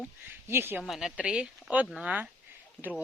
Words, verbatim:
Їх є в мене три. Одна, друга.